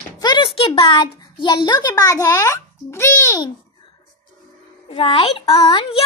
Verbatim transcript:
फिर उसके बाद येलो के बाद है ग्रीन. Right on